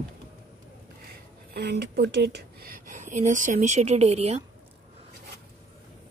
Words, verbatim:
and put it in a semi-shaded area.